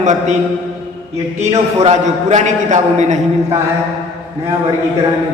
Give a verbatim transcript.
number तीन, ये तीनों फोरा जो पुरानी किताबों में नहीं मिलता है, नया वर्गीकरण